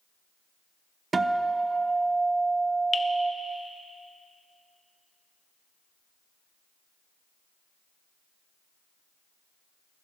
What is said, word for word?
(no speech)